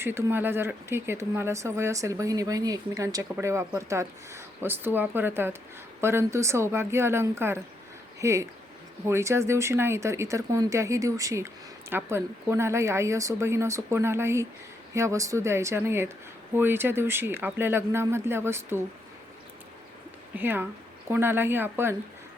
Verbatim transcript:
तुम्हाला जर ठीक आहे तुम्हाला सवय असेल बहिणी बहिणी एकमेकांचे कपडे वापरतात, वस्तू वापरतात, परंतु सौभाग्य अलंकार हे होळीच्याच दिवशी नाही तर इतर कोणत्याही दिवशी आपण कोणालाही, आई असो बहीण असो, कोणालाही ह्या वस्तू द्यायच्या नाही आहेत. होळीच्या दिवशी आपल्या लग्नामधल्या वस्तू ह्या कोणालाही आपण